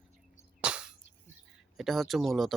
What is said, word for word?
এটা হচ্ছে মূলত